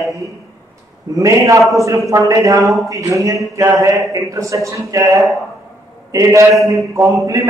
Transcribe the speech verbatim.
main आपको सिर्फ फंडे ध्यान हो कि यूनियन क्या है, इंटरसेक्शन क्या है, ए डैश मीन कॉम्प्लीमेंट